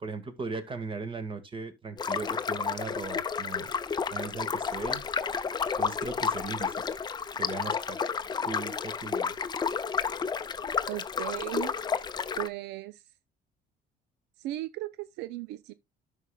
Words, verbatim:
Por ejemplo, podría caminar en la noche tranquilo porque no me van a robar, como nadie sabe que estoy ahí. Entonces creo que sería difícil. Sería más fácil. Sí, creo que Ok, pues sí, creo que ser invisible.